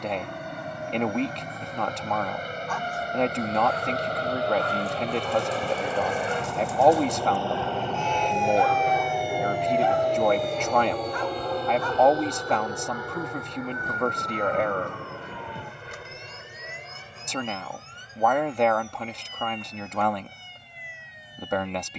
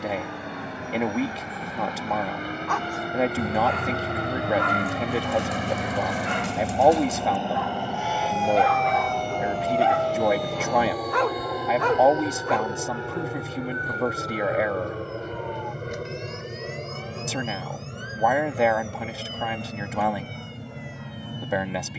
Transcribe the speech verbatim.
day, in a week, if not tomorrow. And I do not think you can regret the intended husband of your daughter. I have always found them, and more. I repeat it with joy, with triumph. I have always found some proof of human perversity or error. Answer now. Why are there unpunished crimes in your dwelling? The Baroness